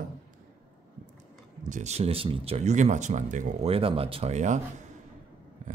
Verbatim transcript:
이제 신뢰심이 있죠. 육에 맞추면 안 되고 오에다 맞춰야